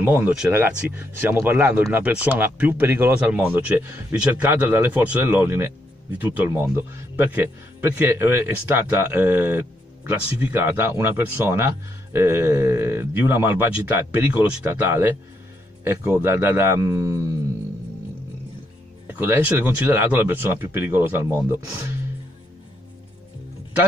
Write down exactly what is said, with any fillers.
al mondo, cioè ragazzi, stiamo parlando di una persona più pericolosa al mondo, cioè ricercata dalle forze dell'ordine di tutto il mondo. Perché? Perché è stata eh, classificata una persona eh, di una malvagità e pericolosità tale, ecco, da, da, da, um, ecco, da essere considerato la persona più pericolosa al mondo.